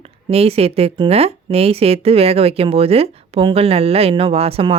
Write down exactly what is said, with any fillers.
நெய் சேர்த்துக்குங்க. நெய் சேர்த்து வேக வைக்கும்போது பொங்கல் நல்லா இன்னும் வாசமாக